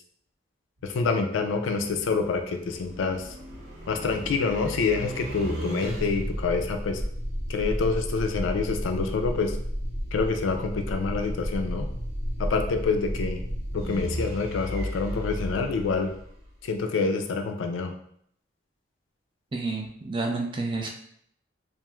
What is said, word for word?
es fundamental, ¿no? Que no estés solo para que te sientas más tranquilo, ¿no? Si dejas que tu, tu mente y tu cabeza, pues, cree todos estos escenarios estando solo, pues, creo que se va a complicar más la situación, ¿no? Aparte, pues, de que lo que me decías, ¿no? De que vas a buscar a un profesional, igual siento que debes estar acompañado. Sí, realmente es.